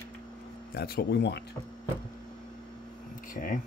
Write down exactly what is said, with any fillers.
That's what we want. Okay.